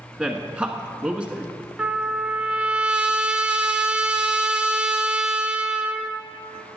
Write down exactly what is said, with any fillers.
Then, ha, move a step.